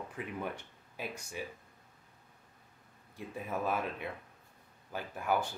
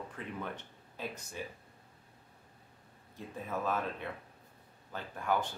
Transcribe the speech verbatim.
pretty much exit, get the hell out of there. Like the house